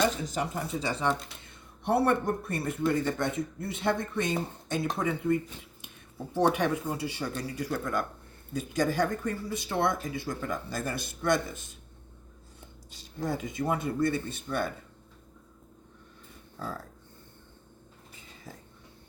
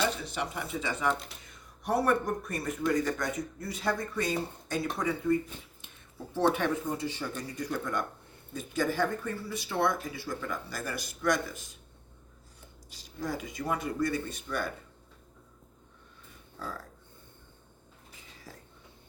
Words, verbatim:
and sometimes it does not. Home whipped cream is really the best. You use heavy cream and you put in three or four tablespoons of sugar and you just whip it up. Just get a heavy cream from the store and just whip it up. Now you're going to spread this. Spread this. You want it to really be spread. Alright. Okay.